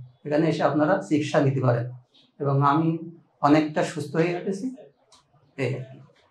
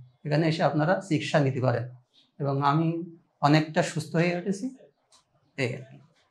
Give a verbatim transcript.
এখানে এসে আপনারা চিকিৎসা নিতে পারেন এবং আমি অনেকটা সুস্থ হয়ে উঠেছি। এই